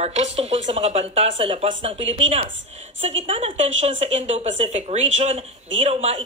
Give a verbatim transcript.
Marcos tungkol sa mga banta sa labas ng Pilipinas. Sa gitna ng tensyon sa Indo-Pacific region, di raw ma